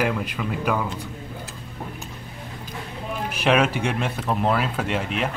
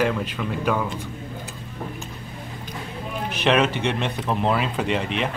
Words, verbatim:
sandwich from McDonald's. Shout out to Good Mythical Morning for the idea.